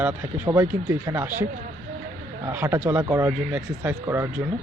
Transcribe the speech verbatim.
যারা থাকে সবাই কিন্তু এখানে আসে হাঁটাচলা করার জন্য, এক্সারসাইজ করার জন্য।